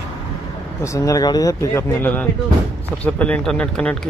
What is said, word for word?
Passenger गाड़ी है, pickup में ले रहे हैं। सबसे पहले इंटरनेट कनेक्ट